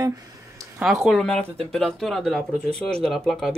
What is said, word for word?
Acolo mi arată temperatura de la procesor și de la placa